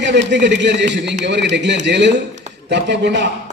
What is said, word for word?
వ్యక్తిగా డిక్లేర్ చేసింది, ఇంకెవరికి డిక్లేర్ చేయలేదు. తప్పకుండా